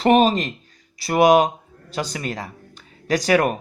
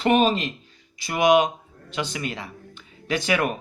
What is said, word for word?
부흥이 주어졌습니다. 넷째로